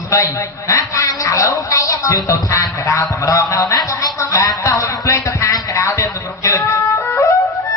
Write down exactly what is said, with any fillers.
cây hả alo dương tàu than cả đào tầm rong đâu nè đã tàu play tàu than cả đào tiền tụi chơi